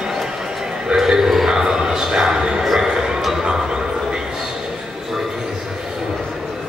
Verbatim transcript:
That they will have understanding, reckon, and number the least, for it is a human